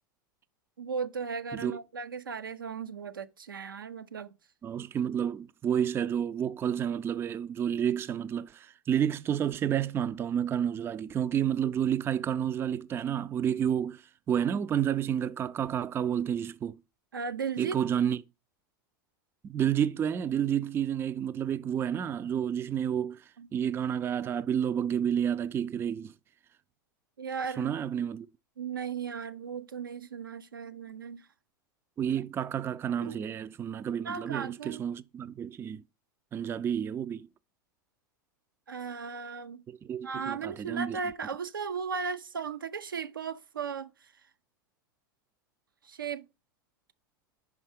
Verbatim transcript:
वो तो है, जो करण औजला के सारे सॉन्ग्स बहुत अच्छे हैं यार, मतलब। उसकी मतलब वॉइस है, जो वोकल्स है, मतलब है, जो लिरिक्स है, मतलब लिरिक्स तो सबसे बेस्ट मानता हूँ मैं करण औजला की, क्योंकि मतलब जो लिखाई करण औजला लिखता है ना, और एक वो वो है ना, वो पंजाबी सिंगर काका काका बोलते हैं जिसको, अ, एक दिलजीत। वो जानी, दिलजीत तो है, दिलजीत की जगह एक मतलब एक वो है ना, जो जिसने वो ये गाना गाया था, बिल्लो बग्गे बिल्ली यादा की करेगी। यार सुना है आपने मतलब? नहीं यार, वो तो नहीं वो सुना शायद मैंने। ये काका काका नाम से है, सुनना कभी, हाँ मतलब है काका। उसके सॉन्ग्स काफी अच्छे हैं। पंजाबी ही है वो भी। आ, देसी देसी कुछ हाँ मैंने बताते थे सुना उनके तो है, का- सॉन्ग। उसका वो वाला सॉन्ग था क्या, शेप ऑफ शेप,